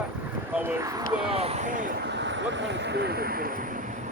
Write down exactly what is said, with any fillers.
However, uh, what kind of spirit is it?